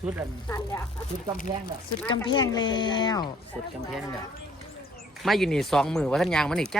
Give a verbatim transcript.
ชุดอันชุดกำแพงแล้วชุดกำแพงแล้วชุดกำแพงแล้วมาอยู่นี่สองมือว่าท่านยางมันอีกจ้า